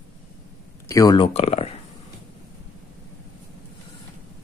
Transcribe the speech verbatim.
yellow color.